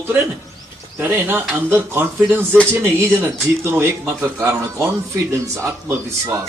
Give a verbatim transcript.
ઉતરે ને ત્યારે એના અંદર કોન્ફિડન્સ જે છે ને એ જ એના જીતનો એકમાત્ર કારણ, કોન્ફિડન્સ, આત્મવિશ્વાસ.